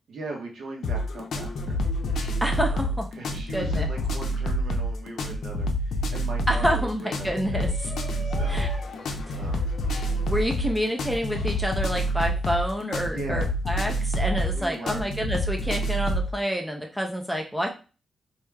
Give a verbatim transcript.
Yeah, we joined back up after. Oh, because she goodness. was in like one tournament and we were in another. And my oh my goodness. So, um, were you communicating with each other like by phone or, yeah. or text? And it was we like, were. oh my goodness, we can't get on the plane. And the cousin's like, what?